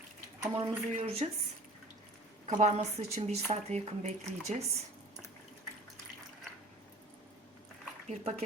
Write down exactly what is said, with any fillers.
Hamurumuzu yoğuracağız. Kabarması için bir saate yakın bekleyeceğiz. Bir paket